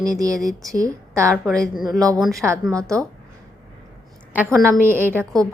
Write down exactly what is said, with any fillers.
চিনি দিয়ে দিচ্ছি, তারপরে লবণ স্বাদ মতো। এখন আমি এইটা খুব